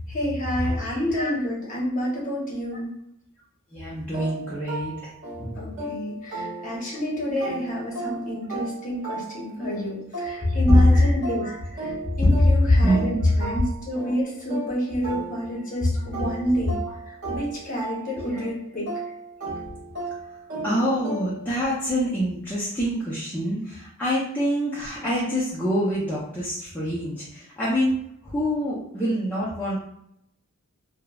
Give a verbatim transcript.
Hey, hi, I'm doing good. And what about you? Yeah, I'm doing great. Okay. Actually, today I have a- some interesting question for you. Imagine this. If you had a Mhm. chance to be a superhero for just one day, which character would you pick? Oh, that's an interesting question. I think I'll just go with Doctor Strange. I mean, who will not want